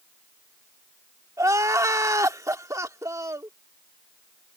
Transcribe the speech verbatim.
(no speech)